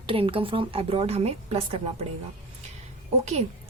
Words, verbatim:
Income from abroad हमें plus करना पड़ेगा। ओके,